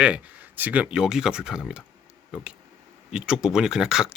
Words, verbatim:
지금 여기가 불편합니다. 여기 이쪽 부분이 그냥 각